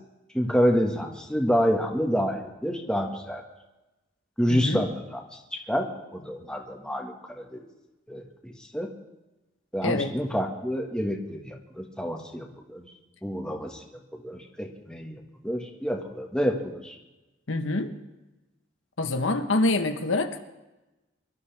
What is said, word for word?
Çünkü Karadeniz hamsisi daha yağlı, daha iyidir, daha güzeldir. Gürcistan'da hamsi çıkar. O da onlar da malum Karadeniz kıyısı. Ve evet. Hamsinin farklı yemekleri yapılır. Tavası yapılır, buğulaması yapılır, ekmeği yapılır, yapılır da yapılır. Hı hı. O zaman ana yemek olarak